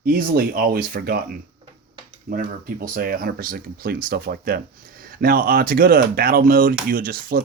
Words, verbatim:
easily always forgotten whenever people say one hundred percent complete and stuff like that. Now, uh, to go to battle mode, you would just flip